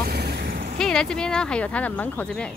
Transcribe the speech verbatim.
可以来这边呢，还有它的门口这边